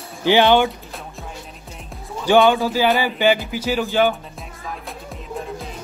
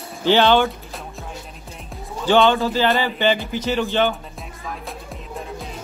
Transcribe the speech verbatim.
ये आउट, जो आउट होते जा रहे हैं पैर के पीछे रुक जाओ।